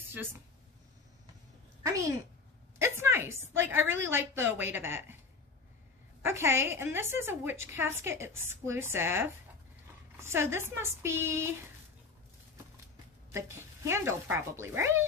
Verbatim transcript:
It's just, I mean, it's nice. Like, I really like the weight of it. Okay, and this is a Witch Casket exclusive. So this must be the candle probably, right?